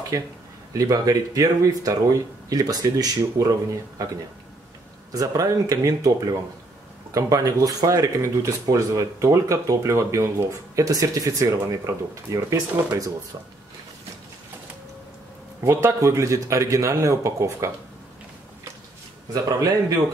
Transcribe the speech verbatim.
либо горит первый, второй или последующие уровни огня. Заправим камин топливом. Компания Glossfire рекомендует использовать только топливо Beunlov. Это сертифицированный продукт европейского производства. Вот так выглядит оригинальная упаковка. Заправляем биокомпрессор.